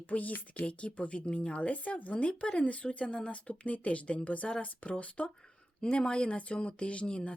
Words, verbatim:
Поїздки, які повідмінялися, вони перенесуться на наступний тиждень, бо зараз просто немає на цьому тижні